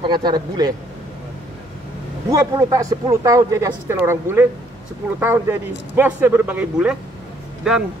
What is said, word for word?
pengacara bule. dua puluh ta sepuluh tahun jadi asisten orang bule, sepuluh tahun jadi bosnya berbagai bule, dan